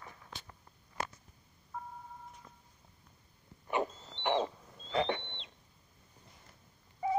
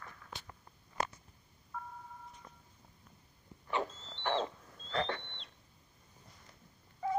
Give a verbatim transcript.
(no speech)